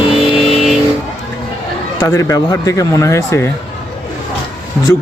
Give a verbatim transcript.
তাদের ব্যবহার দেখে মনে হয়েছে যুগ